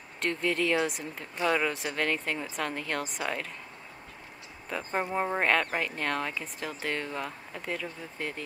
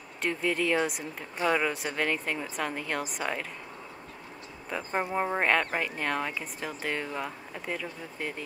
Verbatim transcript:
do videos and photos of anything that's on the hillside. But from where we're at right now, I can still do uh, a bit of a video.